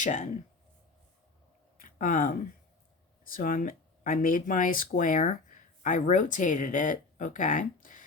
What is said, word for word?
Um, so I'm, I made my square, I rotated it, okay?